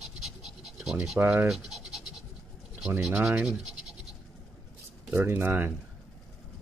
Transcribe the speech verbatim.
twenty-five, twenty-nine, thirty-nine.